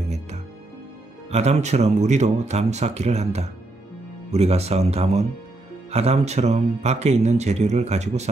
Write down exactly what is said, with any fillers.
명했다. 아담처럼 우리도 담 쌓기를 한다. 우리가 쌓은 담은 아담처럼 밖에 있는 재료를 가지고 쌓